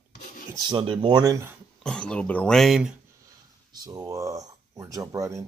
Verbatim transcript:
It's Sunday morning, a little bit of rain, so uh, we're gonna jump right in.